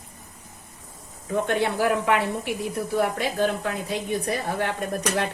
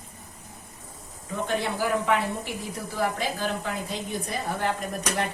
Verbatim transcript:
ઢોકરિયામાં ગરમ પાણી મૂકી દીધું હતું આપણે, ગરમ પાણી થઈ ગયું છે. હવે આપણે બધી વાટકી